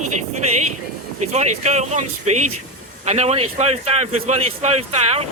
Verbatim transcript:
For me, is when it's going one speed, and then when it slows down, because when it slows down,